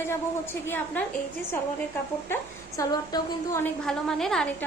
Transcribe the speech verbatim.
যাব হচ্ছে গিয়ে আপনার এই যে সালোয়ারের কাপড়টা, সালোয়ারটাও কিন্তু অনেক ভালো মানের। আর এটা